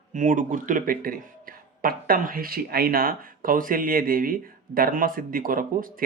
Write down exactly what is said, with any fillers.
మూడు గుర్తులు పెట్టిరి. పట్టమహిషి అయిన కౌసల్యాదేవి ధర్మసిద్ధి కొరకు